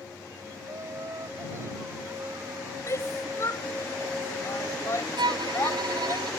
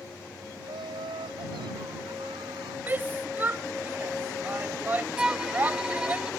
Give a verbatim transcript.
Mister